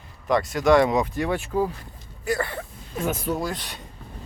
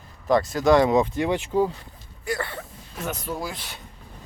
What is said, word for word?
Так, сідаємо в автівочку. Засовуєш.